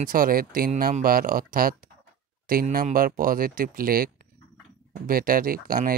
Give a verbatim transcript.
আনসারের তিন নাম্বার অর্থাৎ তিন number positive leg battery connect